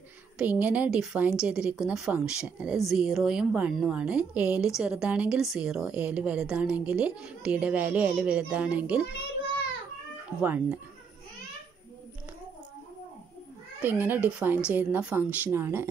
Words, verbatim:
അപ്പോൾ ഇങ്ങനെ ഡിഫൈൻ ചെയ്തിരിക്കുന്ന ഫംഗ്ഷൻ അതായത് സീറോയും വണ്ണും ആണ്. എയിൽ ചെറുതാണെങ്കിൽ സീറോ, എയിൽ വലുതാണെങ്കിൽ ടിയുടെ വാല്യൂ എയിൽ വലുതാണെങ്കിൽ വണ്ണ്. അപ്പോൾ ഇങ്ങനെ ഡിഫൈൻ ചെയ്യുന്ന ഫംഗ്ഷനാണ്